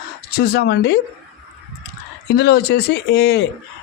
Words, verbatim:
చూసామండి. ఇందులో వచ్చేసి ఏ